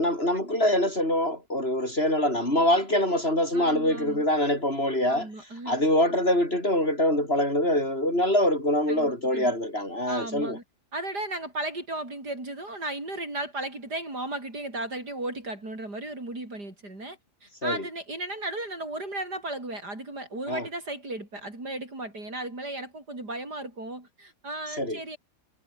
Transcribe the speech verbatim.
நம் நமக்குள்ள என்ன சொல்லுவோம்? ஒரு ஒரு சுயநலம். நம்ம வாழ்க்கைய நம்ம சந்தோஷமா ஆமா, அனுபவிக்கிறதுக்கு தான் நினைப்போமே ஒழிய, ஆமா. அது ஓட்டுறத விட்டுட்டு உங்ககிட்ட வந்து பழகுனது, அது ஒரு நல்ல ஒரு குணமுள்ள ஒரு கண்டிப்பா. தோழியா இருந்திருக்காங்க. ஆ சொல்லுங்க. ஆமாங்க. அதோட நாங்க பழகிட்டோம் அப்படின்னு தெரிஞ்சதும், நான் இன்னும் ரெண்டு நாள் பழகிட்டு தான் எங்க மாமாகிட்டயும், எங்க தாத்தாகிட்டயும் ஓட்டி காட்டணுன்ற மாரி ஒரு முடிவு பண்ணி வச்சிருந்தேன். சரி. அது ந என்னன்னா நடுவுல நான் ஒரு மணி நேரம் தான் பழகுவேன். அதுக்கு மே ஒரு ஆ வாட்டி தான் சைக்கிள் எடுப்பேன். அதுக்கு மேல எடுக்க மாட்டேன். ஏன்னா, அதுக்கு மேல எனக்கும் கொஞ்சம் பயமா இருக்கும். ஆ சரி. சரி